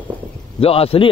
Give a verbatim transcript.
जो असली